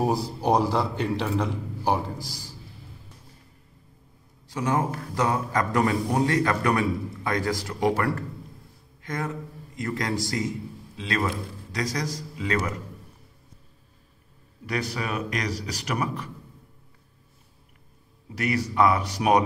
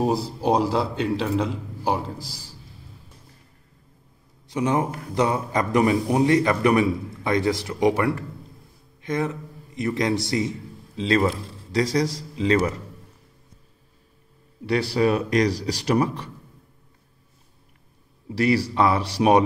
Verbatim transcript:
all the internal organs. So now the abdomen, only abdomen I just opened. Here you can see liver. This is liver. This uh, is stomach. These are small